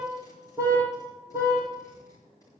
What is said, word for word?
(no speech)